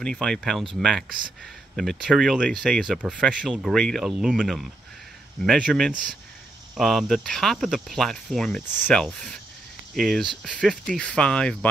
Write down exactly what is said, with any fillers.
seventy-five pounds max. The material, they say, is a professional grade aluminum. Measurements, um, the top of the platform itself is fifty-five by